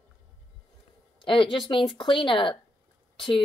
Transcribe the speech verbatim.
And it just means clean up to